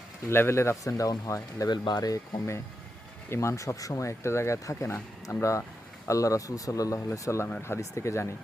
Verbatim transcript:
লেভেলের ups and down হয়, level বাড়ে কমে, ইমান সবসময় একটা জায়গায় থাকে না। আমরা আল্লাহ রাসূল সাল্লাল্লাহু আলাইহি সাল্লামের হাদিস থেকে জানি